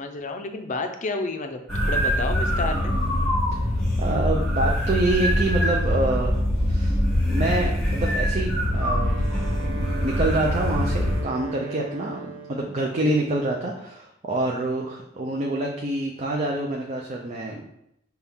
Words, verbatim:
समझ रहा हूँ, लेकिन बात क्या हुई मतलब थोड़ा बताओ विस्तार में। अ, बात तो यही है कि मतलब अ, मैं मतलब ऐसे ही अ, निकल रहा था वहाँ से काम करके अपना, मतलब घर के लिए निकल रहा था। और उन्होंने बोला कि कहाँ जा रहे हो? मैंने कहा सर मैं